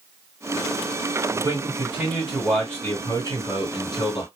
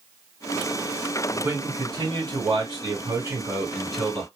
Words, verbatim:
Quentin continued to watch the approaching boat until the